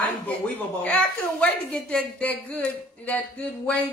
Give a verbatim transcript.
Unbelievable. I couldn't wait to get that that good that good wave.